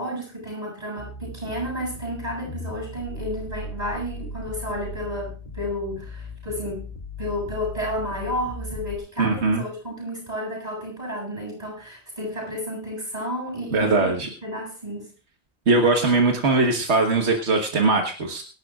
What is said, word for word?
que tem uma trama pequena, mas tem cada episódio, tem, ele vai, vai, quando você olha pela, pelo, tipo assim, pelo, pela tela maior, você vê que cada uhum. episódio conta uma história daquela temporada, né? Então, você tem que ficar prestando atenção e... Verdade. E pedacinhos. E eu gosto também muito quando eles fazem os episódios temáticos.